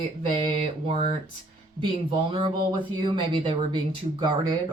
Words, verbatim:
they weren't being vulnerable with you. Maybe they were being too guarded